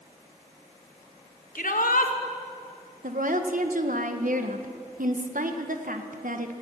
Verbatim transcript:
Get off! The royalty of July reared up, in spite of the fact that it